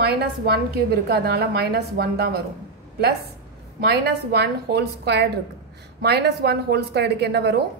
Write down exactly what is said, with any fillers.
minus one cube இருக்கு அதனால minus one தான் வரும் plus minus one whole squared இருக்கு minus one whole squared க்கு என்ன வரும்